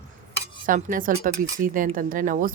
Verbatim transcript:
ಸಂಪಣೆ ಸ್ವಲ್ಪ ಬಿಸಿ ಇದೆ ಅಂತಂದರೆ ನಾವು